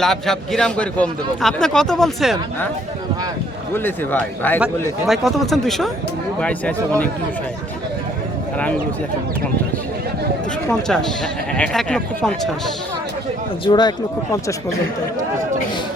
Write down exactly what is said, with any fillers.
লাভ সাপ কিরাম করে কম দেবো। আপনি কত বলছেন? বলেছি ভাই ভাই বলেছি ভাই কত বলছেন? দুইশো ভাই চাইছে অনেক দুশো ষাট আর আমি বলছি এক লক্ষ পঞ্চাশ। দুশো পঞ্চাশ এক লক্ষ পঞ্চাশ জোড়া এক লক্ষ পঞ্চাশ পর্যন্ত।